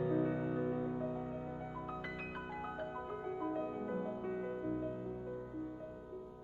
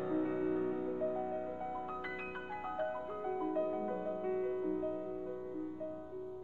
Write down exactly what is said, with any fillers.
(no speech)